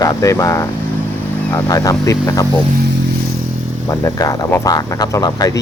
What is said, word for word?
โอกาสได้มาถ่ายทำคลิปนะครับผมบรรยากาศเอามาฝากนะครับสำหรับใครที่